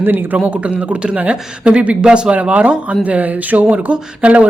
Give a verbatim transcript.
வந்து நீங்கள் ப்ரோமோ கொடுத்துருந்தா கொடுத்துருந்தாங்க. மேபி பிக் பாஸ் வர வாரம் அந்த ஷோவும் இருக்கும். நல்ல ஒரு